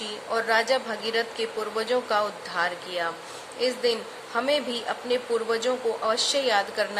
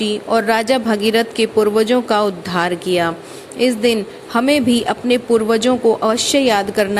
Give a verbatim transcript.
और राजा भगीरथ के पूर्वजों का उद्धार किया। इस दिन हमें भी अपने पूर्वजों को अवश्य याद करना